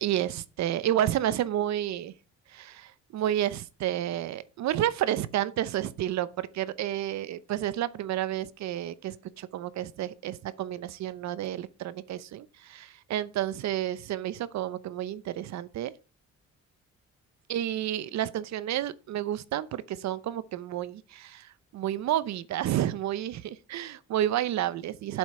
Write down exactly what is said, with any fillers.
Y este, igual se me hace muy, muy, este, muy refrescante su estilo, porque eh, pues es la primera vez que, que escucho como que este, esta combinación, ¿no? De electrónica y swing. Entonces se me hizo como que muy interesante. Y las canciones me gustan porque son como que muy, muy movidas, muy, muy bailables. Y es